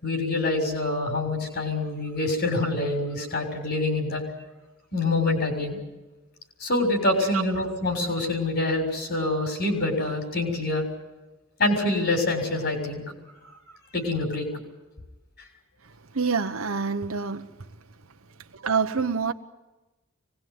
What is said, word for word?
we realize uh, how much time we wasted online. We started living in the moment again. So detoxing, you know, from social media helps uh, sleep better, think clear, and feel less anxious. I think taking a break. Yeah, and uh, uh, from